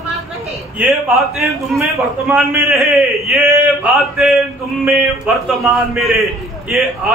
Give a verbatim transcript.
ये बातें तुम में वर्तमान में रहे, ये बातें तुम में वर्तमान में रहे। ये